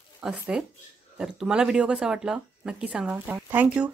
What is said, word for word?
असते. तर तुम्हाला व्हिडिओ कसा वाटला नक्की सांगा. थँक्यू.